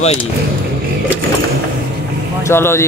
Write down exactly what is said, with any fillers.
भाई चलो जी।